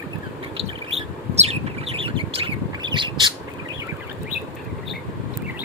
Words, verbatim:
(no speech)